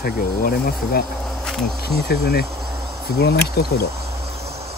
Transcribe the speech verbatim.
作業終われますが、もう気にせずね、ズボラな人ほど